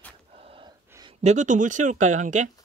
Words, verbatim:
내 것도 물 채울까요, 한 개?